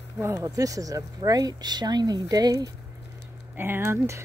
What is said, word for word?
Well, this is a bright, shiny day, and